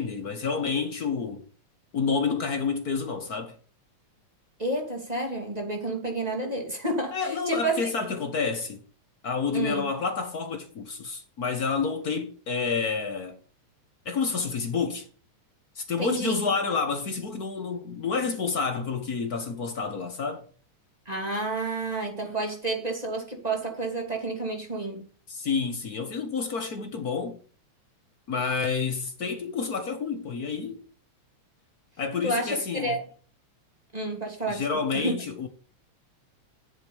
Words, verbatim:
mas realmente o, o nome não carrega muito peso, não, sabe? Eita, sério? Ainda bem que eu não peguei nada deles. É, não, Tipo é porque assim. sabe o que acontece? A Udemy ela é uma Hum, plataforma de cursos, mas ela não tem. É, é como se fosse um Facebook. Você tem um monte de entendi. usuário lá, mas o Facebook não, não, não é responsável pelo que está sendo postado lá, sabe? Ah, então pode ter pessoas que postam coisa tecnicamente ruim. Sim, sim. Eu fiz um curso que eu achei muito bom, mas tem um curso lá que é ruim, pô. E aí? Aí por Tu isso que, acha que seria. assim, Hum, pode falar, desculpa. geralmente